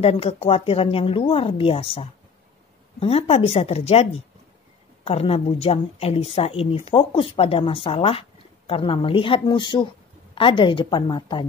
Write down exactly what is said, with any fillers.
dan kekhawatiran yang luar biasa. Mengapa bisa terjadi? Karena bujang Elisa ini fokus pada masalah karena melihat musuh ada di depan matanya.